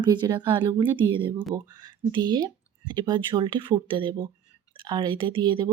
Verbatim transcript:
ভেজে রাখা আলুগুলি দিয়ে দেবো, দিয়ে এবার ঝোলটি ফুটতে দেব। আর এতে দিয়ে দেব